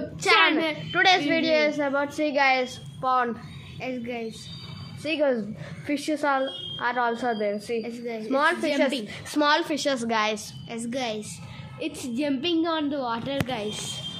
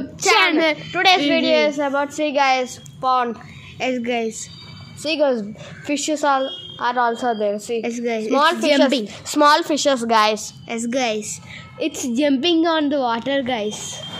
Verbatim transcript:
channel. Today's video is about sea guys pond. Yes guys. See guys, fishes are, are also there. See. Yes guys. Small it's fishes. Jumping. Small fishes guys. Yes guys. It's jumping on the water guys.